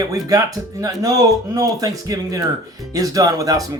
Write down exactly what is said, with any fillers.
We've got to, no, no Thanksgiving dinner is done without some